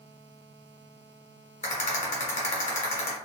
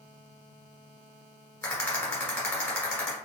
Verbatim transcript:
(no speech)